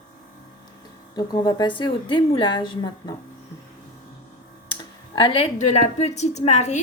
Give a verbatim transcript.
Donc, on va passer au démoulage maintenant. À l'aide de la petite Marie,